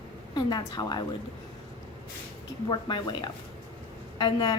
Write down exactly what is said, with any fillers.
And that's how I would work my way up. And then